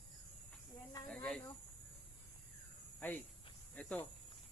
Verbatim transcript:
Yan lang, ano. Ay, ito.